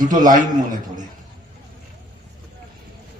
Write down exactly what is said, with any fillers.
দুটো লাইন মনে পড়ে।